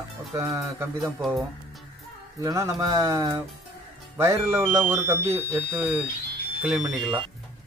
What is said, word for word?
கம்பி தான் போகும். இல்லைன்னா நம்ம வயரில் உள்ள ஒரு கம்பி எடுத்து க்ளீன் பண்ணிக்கலாம்.